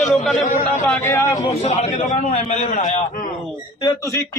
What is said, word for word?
ਲੋਕਾਂ ਨੇ ਵੋਟਾਂ ਪਾ ਕੇ ਆ ਮੁਕਤਸਰ ਹਲਕੇ ਲੋਕਾਂ ਨੂੰ ਐਮਐਲਏ ਬਣਾਇਆ ਤੇ ਤੁਸੀਂ